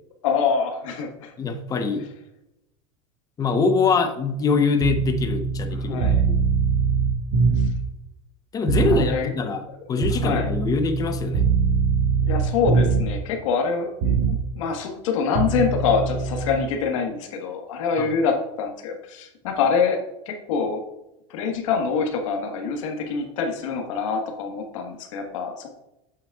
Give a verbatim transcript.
ああ。やっぱり、まあ、応募は余裕でできるっちゃできる。はい、でもゼルダやってたらごじゅうじかんで余裕でいきますよね。はい、いや、そうですね。結構あれ、まあ、ちょっと何千とかはちょっとさすがにいけてないんですけど、あれは余裕だったんですけど、なんかあれ結構プレイ時間の多い人がなんか優先的に行ったりするのかなとか思ったんですけど、やっぱそ